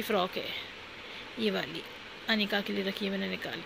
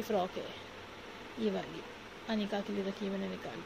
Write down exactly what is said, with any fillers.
frock है ये वाली, अनिका के लिए रखी है मैंने निकाल